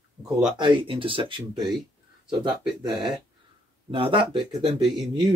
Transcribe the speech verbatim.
and call that A intersection B. So that bit there. Now that bit could then be in use